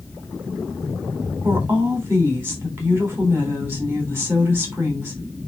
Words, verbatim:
Were all these the beautiful meadows near the Soda Springs